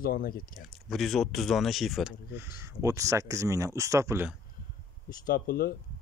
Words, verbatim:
dona ketgan. bir yuz o'ttiz dona shifer. o'ttiz sakkiz mingdan. Usta puli. Usta puli